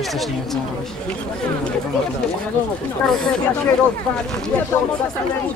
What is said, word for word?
Też nie wiem co robić.